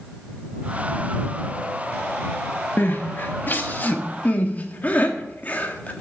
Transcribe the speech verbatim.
(no speech)